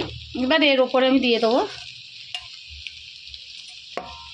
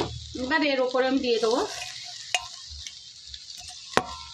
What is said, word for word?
এবার এর ওপরে আমি দিয়ে দেবো